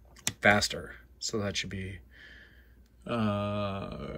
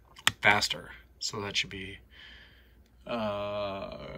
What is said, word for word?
faster. So that should be uh,